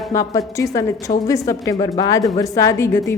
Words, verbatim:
માં પચીસ અને છવ્વીસ સપ્ટેમ્બર બાદ વરસાદી ગતિ